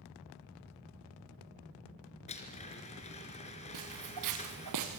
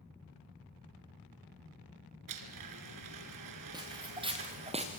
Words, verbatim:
(no speech)